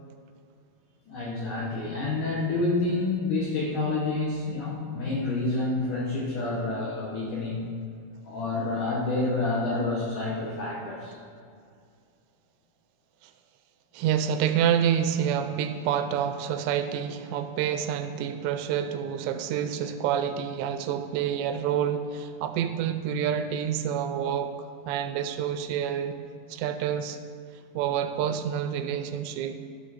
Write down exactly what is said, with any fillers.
Exactly. And uh, do you think these technologies, you know, main reason friendships are uh, weakening, or are there other uh, societal factors? Yes, uh, technology is a big part of society. Our pace and the pressure to success, quality also play a role. Our people priorities uh, work and social status over personal relationship.